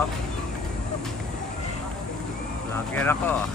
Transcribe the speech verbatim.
Vlogger ako.